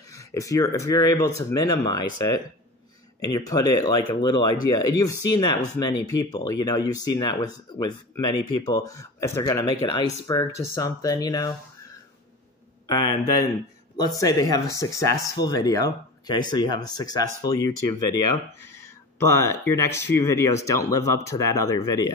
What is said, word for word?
If you're if you're able to minimize it and you put it like a little idea, and you've seen that with many people, you know, you've seen that with, with many people if they're going to make an iceberg to something, you know, and then let's say they have a successful video. Okay, so you have a successful YouTube video, but your next few videos don't live up to that other video.